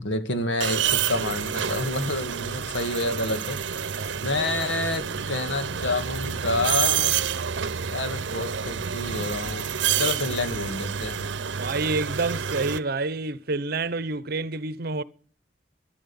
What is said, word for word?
लेकिन मैं एक तुक्का मारना चाहूंगा सही हो या गलत हो। मैं कहना चाहूंगा यार, मैं बहुत confuse हो रहा हूँ। चलो फिनलैंड घूम लेते हैं। भाई एकदम सही भाई, फिनलैंड और यूक्रेन के बीच में हो